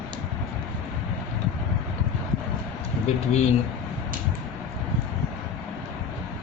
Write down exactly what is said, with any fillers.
between